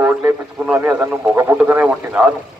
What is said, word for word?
ఓట్లు వేయించుకున్నావు అని అసలు నువ్వు మొగ పుట్టుకనే పుట్టినా నువ్వు